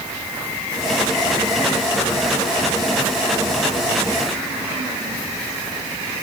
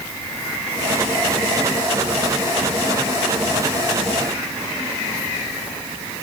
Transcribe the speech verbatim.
(no speech)